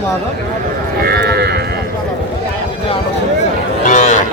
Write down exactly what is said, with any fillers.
Abi.